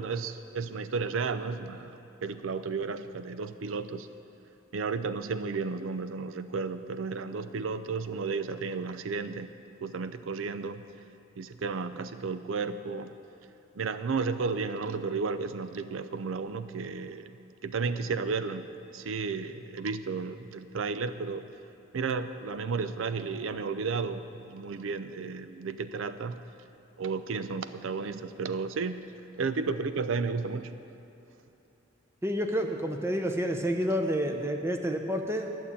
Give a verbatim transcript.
es, es una historia real, ¿no? Es una película autobiográfica de dos pilotos. Mira, ahorita no sé muy bien los nombres, no los recuerdo, pero eran dos pilotos, uno de ellos ha tenido un accidente, justamente corriendo, y se quema casi todo el cuerpo. Mira, no recuerdo bien el nombre, pero igual es una película de Fórmula uno que, que también quisiera verla. Sí, he visto el, el tráiler, pero mira, la memoria es frágil y ya me he olvidado muy bien de, de qué trata o quiénes son los protagonistas, pero sí, ese tipo de películas también me gusta mucho. Sí, yo creo que, como te digo, si eres seguidor de, de, de este deporte,